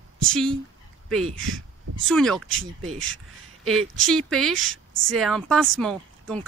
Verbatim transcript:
chi pêche, Sunyok chi pêche. Et chi pêche, c'est un pincement. Donc